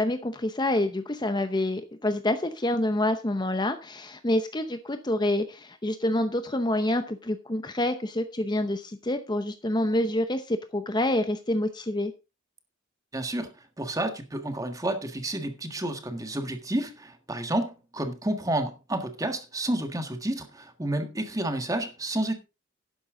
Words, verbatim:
Jamais compris ça et du coup, ça m'avait enfin, j'étais assez fière de moi à ce moment-là. Mais est-ce que du coup, tu aurais justement d'autres moyens un peu plus concrets que ceux que tu viens de citer pour justement mesurer ses progrès et rester motivée? Bien sûr, pour ça, tu peux encore une fois te fixer des petites choses comme des objectifs, par exemple, comme comprendre un podcast sans aucun sous-titre, ou même écrire un message sans